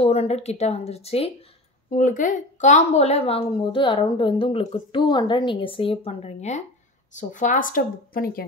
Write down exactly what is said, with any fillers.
Four hundred கிட்ட வந்துருச்சு. உங்களுக்கு காம்போவில் வாங்கும்போது அரௌண்ட் வந்து உங்களுக்கு டூ ஹண்ட்ரட் நீங்கள் சேவ் பண்ணுறீங்க. ஸோ ஃபாஸ்ட்டாக புக் பண்ணிக்கங்க.